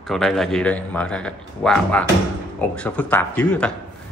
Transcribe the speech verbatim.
Còn đây là gì đây? Mở ra. Wow, à. Ồ, sao phức tạp dữ vậy ta?